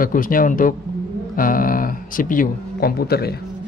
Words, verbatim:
bagusnya untuk uh, C P U komputer ya.